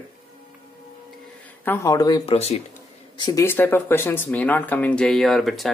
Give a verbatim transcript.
Now how do we proceed? See, these type of questions may not come in J E E or BITSAT